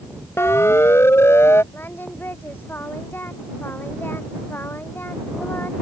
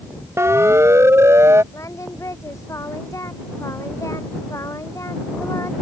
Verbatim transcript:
London Bridge is falling down, falling down, falling down. Come on,